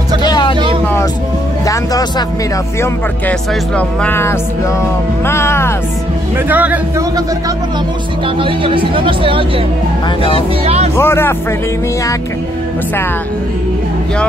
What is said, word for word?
¡Qué ánimos! Dándoos admiración porque sois lo más, lo más. Me tengo que, tengo que acercar por la música, cariño, que si no, no se oye. Bueno, Gora Feliniak, o sea, yo...